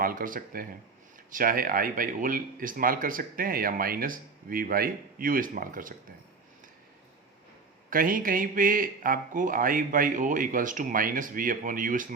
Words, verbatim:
इस्तेमाल कर सकते हैं, चाहे आई बाई ओ इस्तेमाल कर सकते हैं या माइनस वी बाई यू इस्तेमाल कर सकते हैं। कहीं कहीं पे आपको आई by O equals to minus we upon you